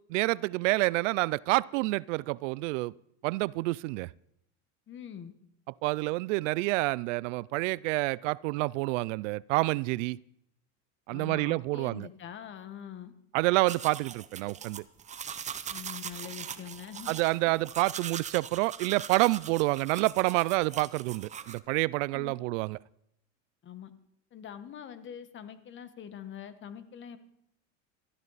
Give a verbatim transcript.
நேரத்துக்கு மேல என்னன்னா, நான் அந்த கார்ட்டூன் நெட்வொர்க் அப்போ வந்து வந்த புதுசுங்க. ம். அப்ப அதுல வந்து நெறைய அந்த நம்ம பழைய க கார்ட்டூன்லாம் போடுவாங்க. அந்த டாம் அண்ட் ஜெர்ரி அந்த ஆமா. மாரிலாம் அப்பயே போடுவாங்க. இருந்துச்சா? ஆ. அதெல்லாம் வந்து பார்த்துக்கிட்டு இருப்பேன் நான் உட்கார்ந்து. ம். நல்ல விஷயங்க. அது அந்த அது பார்த்து முடிச்ச அப்புறம், இல்ல படம் போடுவாங்க. நல்ல படமா இருந்தா அது பார்க்கிறது உண்டு. இந்த பழைய ம். படங்கள்லாம் போடுவாங்க. ஆமா. இந்த அம்மா வந்து சமைக்கலாம் செய்றாங்க. சமைக்கலாம்